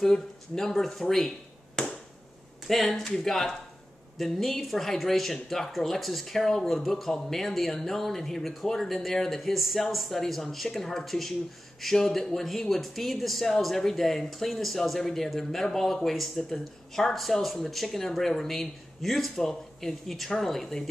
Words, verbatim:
food number three. Then you've got the need for hydration. Doctor Alexis Carrel wrote a book called Man the Unknown, and he recorded in there that his cell studies on chicken heart tissue showed that when he would feed the cells every day and clean the cells every day of their metabolic waste, that the heart cells from the chicken embryo remained youthful and eternally. They